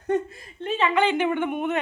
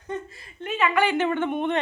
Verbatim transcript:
ഇല്ലെങ്കിൽ ഞങ്ങൾ ഇന്ന് ഇവിടുന്ന് മൂന്ന്